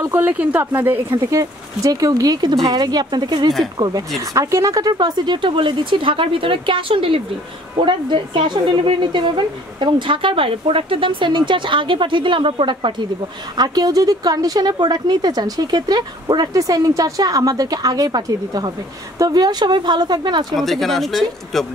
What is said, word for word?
Call করলে কিন্তু আপনাদের এখান থেকে যে কেউ গিয়ে কিন্তু ভাইয়ারা গিয়ে আপনাদেরকে রিসিভ করবে। আর কেনাকাটার প্রসিডিউরটা বলে দিচ্ছি, ঢাকার ভিতরে cash on delivery, product cash on delivery নিতে পারবেন, এবং ঢাকার বাইরে প্রোডাক্টের দাম সেন্ডিং চার্জ আগে পাঠিয়ে দিলে আমরা প্রোডাক্ট পাঠিয়ে দিব। আর কেউ যদি কন্ডিশনে প্রোডাক্ট নিতে চান সেই ক্ষেত্রে প্রোডাক্টের সেন্ডিং চার্জটা আমাদেরকে আগেই পাঠিয়ে দিতে হবে। তো ভিউয়ার সবাই ভালো থাকবেন, আজকে